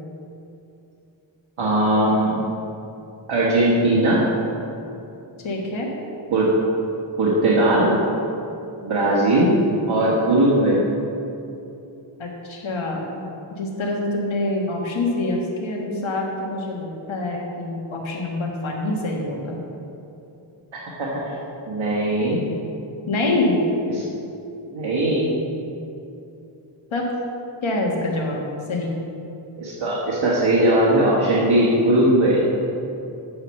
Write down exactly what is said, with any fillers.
um, Argentina, ठीक है। पुर, पुर्तगाल, ब्राजील और उरुग्वे। अच्छा, जिस तरह से तुमने ऑप्शंस दिए उसके अनुसार तो मुझे लगता है कि ऑप्शन नंबर वन ही सही होगा। नहीं। नहीं। इस नहीं। तब क्या है इसका जवाब सही? इसका इसका सही जवाब है ऑप्शन डी, उरुग्वे।